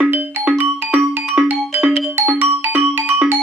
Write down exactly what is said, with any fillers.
(no speech)